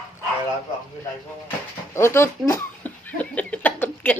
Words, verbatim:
Wala pa akong ginagawa. Utot mo. Takot ka